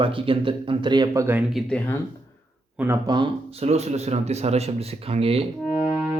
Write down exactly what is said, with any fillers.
ਬਾਕੀ ਕੇ ਅੰਤਰ ਅੰਤਰੇ ਆਪਾਂ ਗਾਇਨ ਕੀਤੇ ਹਨ। ਹੁਣ ਆਪਾਂ ਸਲੋ ਸਲੋ ਸੁਰਾਂ 'ਤੇ ਸਾਰਾ ਸ਼ਬਦ ਸਿੱਖਾਂਗੇ।